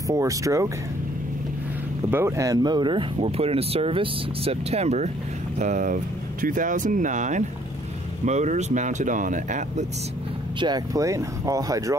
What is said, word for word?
Four stroke. The boat and motor were put into service September of two thousand nine. Motors mounted on an Atlas jack plate, all hydraulic.